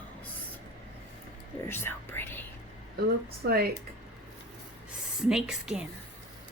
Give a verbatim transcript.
They're so pretty. It looks like snake skin.